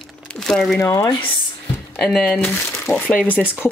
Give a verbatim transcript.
Very nice. And then what flavour is this?